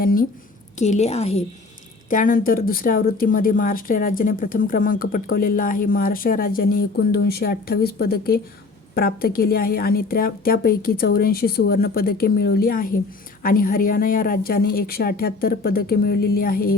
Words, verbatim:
यांनी केले आहे. त्यानंतर दुसऱ्या आवृत्तीमध्ये महाराष्ट्र राज्याने प्रथम क्रमांक पटकावलेला आहे. महाराष्ट्र राज्याने एकूण दोनशे अठ्ठावीस पदके प्राप्त केली आहे आणि त्या त्यापैकी चौऱ्याऐंशी सुवर्ण पदके मिळवली आहे आणि हरियाणा या राज्याने एकशे अठ्याहत्तर पदके मिळवलेली आहे.